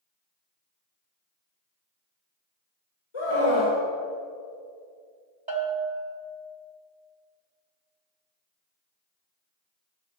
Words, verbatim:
(no speech)